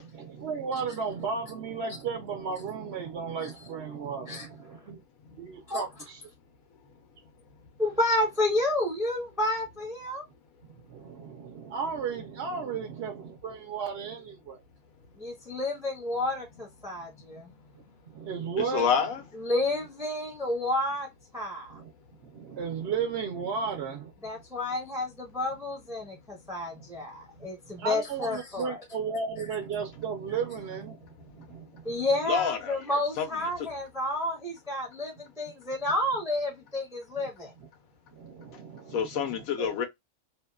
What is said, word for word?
Spring water don't bother me like that, but my roommate don't like spring water. You talk to shit. You buy it for you. You didn't buy it for him. I don't really, I don't really care for spring water anyway. It's living water, Kasaja. It's what? It's alive? Living water. It's living water. That's why it has the bubbles in it, Kasaja. It's a better for it. I don't drink the water that got stuff living in it. Yeah, Lord, the Most High has all, he's got living things, and all everything is living. So something took a rip.